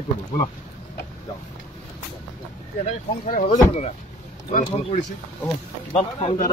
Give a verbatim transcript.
করব বলো যাও এটা ফোন করে হলো যাবে না ফোন করেছি ও বাপ ফোন